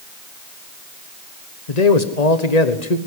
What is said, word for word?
The day was altogether too